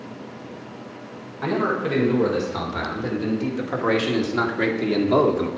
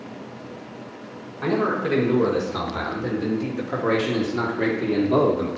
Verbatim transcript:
I never could endure this compound, and indeed the preparation is not greatly in vogue